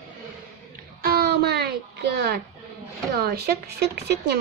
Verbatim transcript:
Oh my god. Rồi sức sức sức nhầm